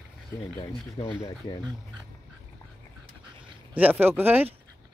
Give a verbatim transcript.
Sandbags, she's going back in. Does that feel good?